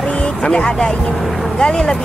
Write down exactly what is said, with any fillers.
Jika Amin. Ada ingin menggali lebih